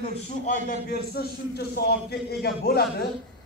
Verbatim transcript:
Shu oyda bersa shuncha savobga ega bo'ladi.